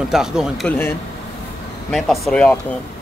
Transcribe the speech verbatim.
تاخذوهن كلهن ما يقصروا وياكم.